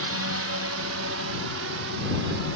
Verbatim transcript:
(no speech)